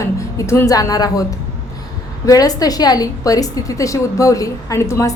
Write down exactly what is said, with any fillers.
इथून जाणार आहोत. वेळच तशी आली, परिस्थिती तशी उद्भवली आणि तुम्हा